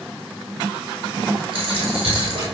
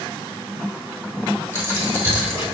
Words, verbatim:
(no speech)